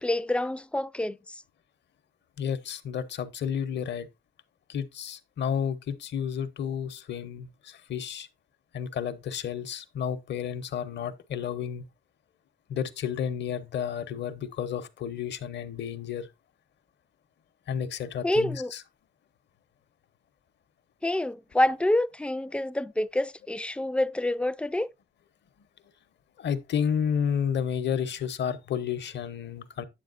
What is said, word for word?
playgrounds for kids. Yes, that's absolutely right. Kids now kids use it to swim, fish, and collect the shells. Now parents are not allowing their children near the river because of pollution and danger and et cetera Hey, w- things. hey, what do you think is the biggest issue with river today? I think the major issues are pollution,